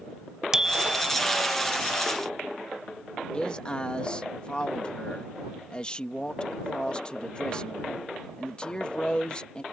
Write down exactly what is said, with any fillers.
His eyes followed her as she walked across to the dressing room, and the tears rose and